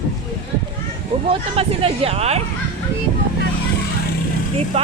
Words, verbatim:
Bumuto ba sila, Jar? Di pa.